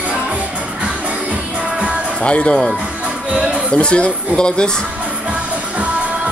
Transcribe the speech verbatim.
So how you doing? Let me see it. Go like this.